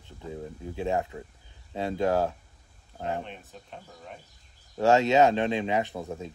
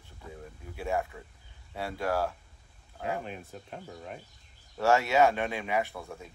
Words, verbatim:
to do, and you get after it. And uh, apparently uh, in September, right? Well, yeah, No Name Nationals, I think,